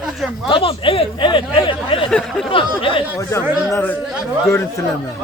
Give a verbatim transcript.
Tamam, evet, evet, evet, evet. Tamam, evet. Hocam bunları görüntüleme.